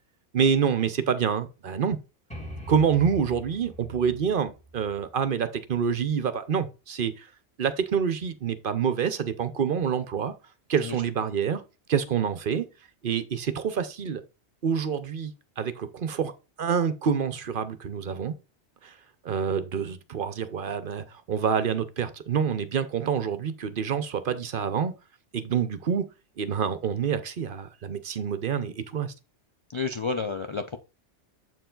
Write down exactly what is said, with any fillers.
Mais non, mais c'est pas bien, hein. Bah non. Comment nous, aujourd'hui, on pourrait dire, heu: «Ah mais la technologie va pas» non, c'est la technologie n'est pas mauvaise, ça dépend comment on l'emploie, quelles sont Mmh. les barrières, qu'est-ce qu'on en fait et et c'est trop facile aujourd'hui, avec le confort incommensurable que nous avons, heu, de s pouvoir se dire: «Ouais, ben, on va aller à notre perte». Non, on est bien content aujourd'hui que des gens se soient pas dit ça avant et que donc du coup, et ben, on ait accès à la médecine moderne et et tout le reste. Oui, je vois la la la pro